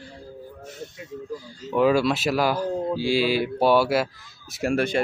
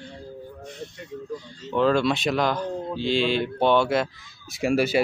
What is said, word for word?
और माशाल्लाह ये पार्क है, इसके अंदर शायद